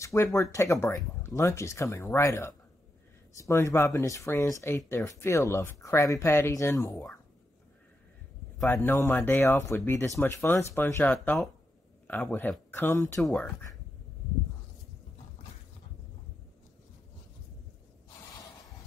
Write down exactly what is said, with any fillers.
Squidward, take a break. Lunch is coming right up. SpongeBob and his friends ate their fill of Krabby Patties and more. If I'd known my day off would be this much fun, SpongeBob thought, I would have come to work.